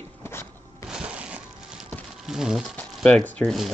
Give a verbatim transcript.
Oh, that's bag sturdy.